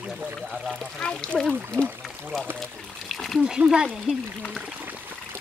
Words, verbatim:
Mungkin banget ini.